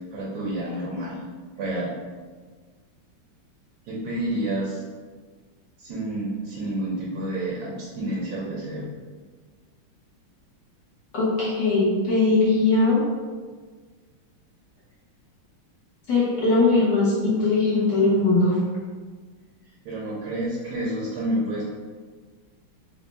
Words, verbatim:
Para tu vida normal, real, ¿qué pedirías sin, sin ningún tipo de abstinencia o deseo? Ok, pediría ser la mujer más inteligente del mundo. Pero ¿no crees que eso es también puede